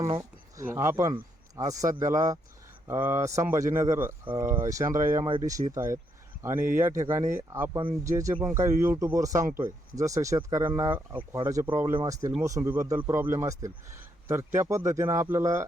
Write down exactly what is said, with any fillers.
आपण आज सध्याला Sambhajinagar Shendra M I D C इथं आहेत आणि या ठिकाणी आपण जे जे पण काही यूट्यूबवर सांगतोय, जसं शेतकऱ्यांना खोडाचे प्रॉब्लेम असतील, मोसंबीबद्दल प्रॉब्लेम असतील, तर त्या पद्धतीनं आपल्याला